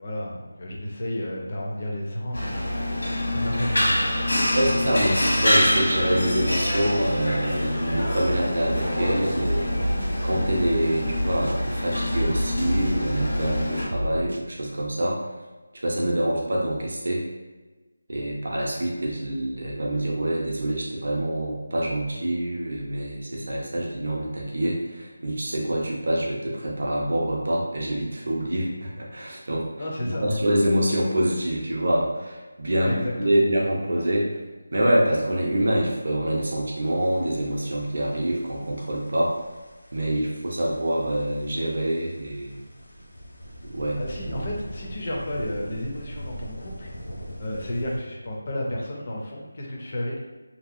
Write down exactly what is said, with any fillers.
Voilà, donc euh, j'essaye euh, d'arrondir les angles. Ouais, c'est ça, mais c'est vrai, c'est que gérer l'évolution, euh, comme la dernière case, compter les, tu vois, acheter aussi, ou au travail, des choses comme ça. Tu vois, ça me dérange pas d'encaisser. Et par la suite, elle, elle va me dire, ouais, désolé, j'étais vraiment pas gentil, mais c'est ça et ça. Je dis non, mais t'inquiète. Mais tu sais quoi, tu passes, je vais te préparer un bon repas et j'ai vite fait oublier. Donc, Non, c'est ça. sur les émotions positives, tu vois, bien Exactement. bien reposé. Mais ouais, parce qu'on est humain, il faut, on a des sentiments, des émotions qui arrivent, qu'on contrôle pas. Mais il faut savoir euh, gérer et ouais. Bah, si, en fait, si tu gères pas les, les émotions dans ton couple, euh, ça veut dire que tu supportes pas la personne dans le fond. Qu'est-ce que tu fais avec?